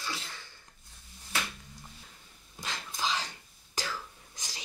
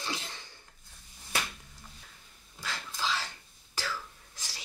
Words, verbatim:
One, two, three.